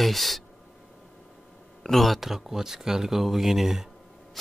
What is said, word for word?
Guys, doa terkuat sekali kalau begini.